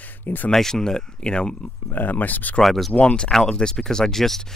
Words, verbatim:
information that, you know, uh, my subscribers want out of this, because I just